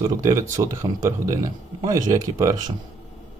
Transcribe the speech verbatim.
сорок дев'ять сотих ампер години. Майже як і перша.